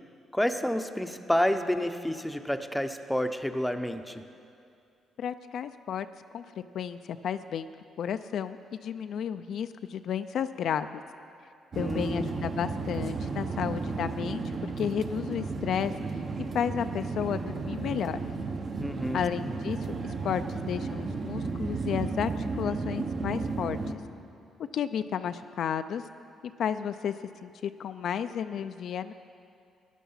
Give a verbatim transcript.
Quais são os principais benefícios de praticar esporte regularmente? Praticar esportes com frequência faz bem para o coração e diminui o risco de doenças graves. Também ajuda bastante na saúde da mente porque reduz o estresse e faz a pessoa dormir melhor. Uhum. Além disso, esportes deixam os músculos e as articulações mais fortes, o que evita machucados e faz você se sentir com mais energia.